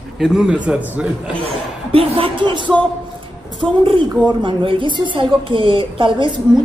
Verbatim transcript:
en una zarzuela. ¿Verdad que eso fue un rigor, Manuel? Y eso es algo que tal vez